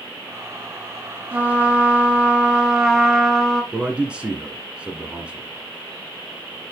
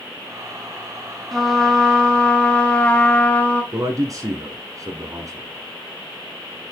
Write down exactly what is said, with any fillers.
"But I did see her," said the hunter.